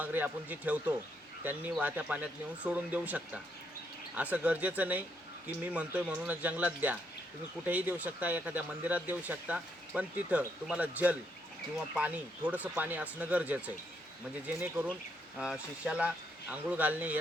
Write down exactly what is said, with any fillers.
सामग्री आपण जी ठेवतो त्यांनी वाहत्या पाण्यात नेऊन सोडून देऊ शकता। असं गरजेचं नाही की मी म्हणतोय म्हणूनच जंगलात द्या, तुम्ही कुठेही देऊ शकता, एखाद्या मंदिरात देऊ शकता, पण तिथं तुम्हाला जल किंवा पाणी, थोडंसं पाणी असणं गरजेचं आहे, म्हणजे जेणेकरून शिष्याला आंघोळ घालणे